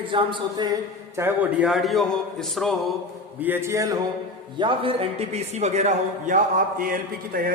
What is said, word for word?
exams होते हैं, चाहे वो डीआरडीओ हो, इसरो हो, बीएचईएल हो या फिर एनटीपीसी वगैरह हो, या आप एएलपी की तैयारी